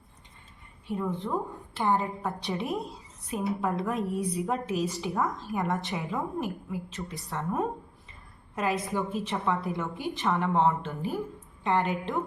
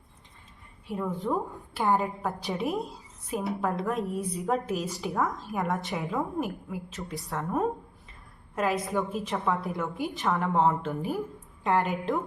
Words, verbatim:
ఈరోజు క్యారెట్ పచ్చడి సింపుల్గా ఈజీగా టేస్టీగా ఎలా చేయాలో మీకు చూపిస్తాను. రైస్లోకి చపాతీలోకి చాలా బాగుంటుంది. క్యారెట్